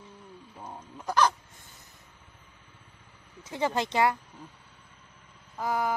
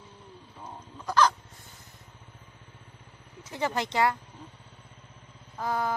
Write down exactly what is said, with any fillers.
ठीक है भाई क्या